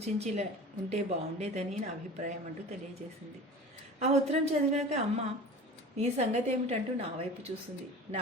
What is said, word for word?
సూచించి ఉంటే బాగుండేదని నా అభిప్రాయం అంటూ తెలియజేసింది. ఆ ఉత్తరం చదివాక అమ్మ నీ సంగతి ఏమిటంటూ నా వైపు చూస్తుంది.